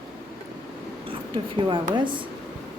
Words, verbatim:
after a few hours.